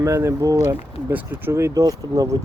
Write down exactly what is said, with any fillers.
У мене був безключовий доступ на водій.